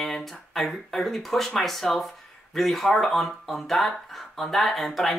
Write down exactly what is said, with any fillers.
and I, re I really pushed myself really hard on, on that on that end, but I